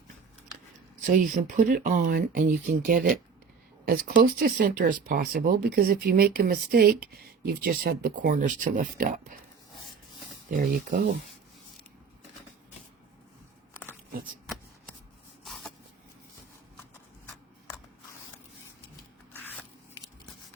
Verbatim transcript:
So you can put it on and you can get it as close to center as possible, because if you make a mistake, you've just had the corners to lift up. There you go. Let's